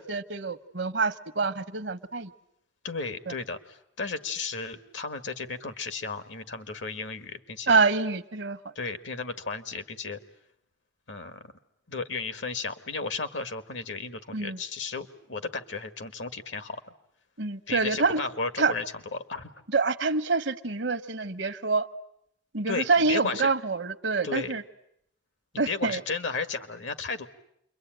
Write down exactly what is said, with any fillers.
些这个文化习惯还是跟咱们不太一样。对对的，但是其实他们在这边更吃香，因为他们都说英语，并且啊英语确实会好。对，并且他们团结，并且嗯乐愿意分享，并且我上课的时候碰见几个印度同学，嗯、其实我的感觉还是总总体偏好的。嗯，比那些不干活中国人强多了。对，哎，他们确实挺热心的，你别说，你别说，虽然也有不干活的，对，但是你别管是真的还是假的，人家态度